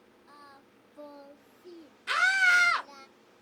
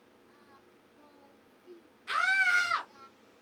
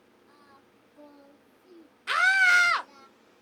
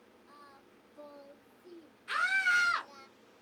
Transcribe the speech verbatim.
(no speech)